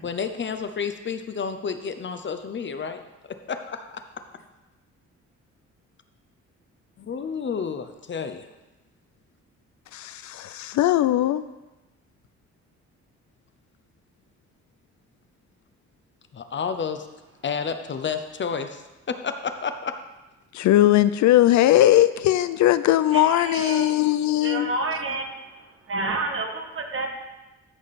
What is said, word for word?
When they cancel free speech, we're going to quit getting on social media, right? Ooh, I tell you. So, well, all those add up to less choice. True and true. Hey, Kendra, good morning. Good morning. Now, I don't know who put that